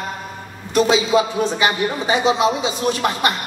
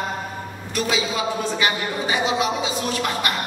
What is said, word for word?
tu bây quạt thua giờ càng thì nó tay con máu nó xua chứ bạc bạc